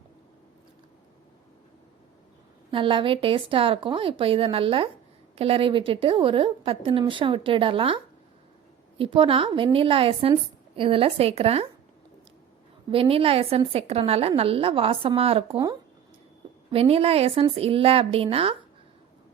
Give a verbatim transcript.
நல்லாவே டேஸ்ட்டாக இருக்கும். இப்போ இதை நல்லா கிளறி விட்டுட்டு ஒரு பத்து நிமிஷம் விட்டுடலாம். இப்போது நான் வெண்ணிலா எசன்ஸ் இதில் சேர்க்குறேன். வெண்ணிலா எசன்ஸ் சேர்க்குறனால நல்ல வாசமாக இருக்கும். வெண்ணிலா எசன்ஸ் இல்லை அப்படின்னா